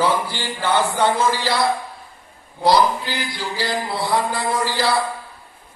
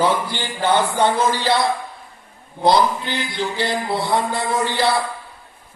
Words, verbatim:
ৰঞ্জিত দাস ডাঙৰীয়া, মন্ত্ৰী যোগেন মহান ডাঙৰীয়া,